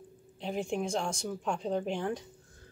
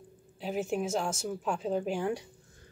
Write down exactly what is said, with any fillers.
Everything is Awesome, popular band.